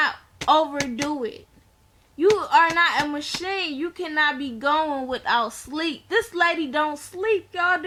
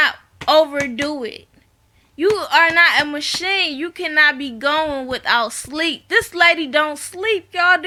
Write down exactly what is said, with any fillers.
not overdo it. You are not a machine. You cannot be going without sleep. This lady don't sleep, y'all.